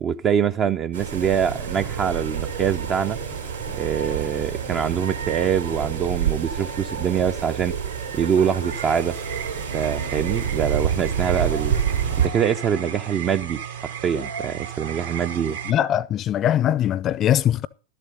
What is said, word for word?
وتلاقي مثلا الناس اللي هي ناجحه على المقياس بتاعنا آه، كان عندهم اكتئاب وعندهم وبيصرفوا فلوس الدنيا بس عشان يدوقوا لحظه سعاده. فا- فاهمني؟ ده لو احنا قسناها بقى بال انت كده قيسها بالنجاح المادي حرفيا، فقيسها بالنجاح المادي. لا، مش النجاح المادي، ما انت القياس مختلف.